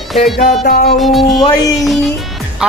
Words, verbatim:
Eka tahu wai